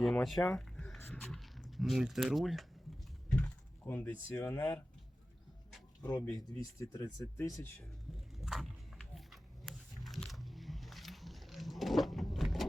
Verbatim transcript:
Клімача, мультируль, кондиціонер, пробіг двісті тридцять тисяч.